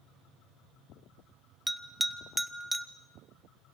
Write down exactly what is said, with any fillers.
(no speech)